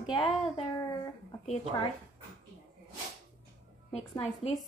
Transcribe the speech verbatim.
together. Okay, try. Mix nicely.